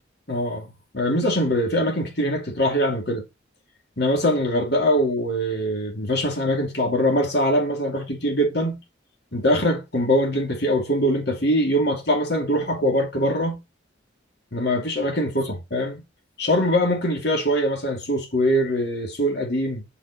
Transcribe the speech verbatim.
آه، الميزة عشان في أماكن كتير هناك تتراح يعني وكده. إنما مثلا الغردقة وما فيهاش مثلا أماكن تطلع بره. مرسى علم مثلا رحت كتير جدا. أنت آخرك الكومباوند اللي أنت فيه أو الفندق اللي أنت فيه، يوم ما تطلع مثلا تروح أكوا بارك بره. إنما ما فيش أماكن فسح، فاهم. شرم بقى ممكن اللي فيها شوية مثلا سو سكوير، آه، السوق القديم.